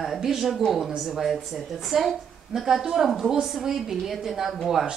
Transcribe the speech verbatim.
Биржа Go называется этот сайт, на котором бросовые билеты на гуашь.